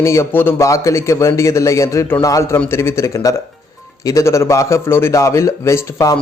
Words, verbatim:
இனி எப்போதும் வாக்களிக்க வேண்டியதில்லை என்று டொனால்ட் ட்ரம்ப் தெரிவித்திருக்கின்றார். இது தொடர்பாக புளோரிடாவில் வெஸ்ட் ஃபார்ம்